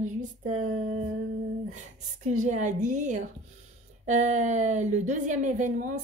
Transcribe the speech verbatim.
Juste euh, ce que j'ai à dire. Euh, le deuxième événement,